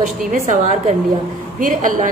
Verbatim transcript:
कश्ती में सवार कर लिया। फिर अल्लाह